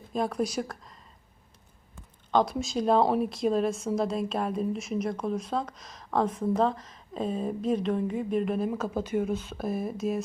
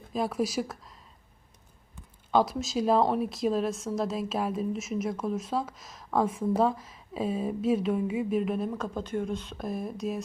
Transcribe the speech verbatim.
yaklaşık altmış ila on iki yıl arasında denk geldiğini düşünecek olursak aslında bir döngüyü, bir dönemi kapatıyoruz diye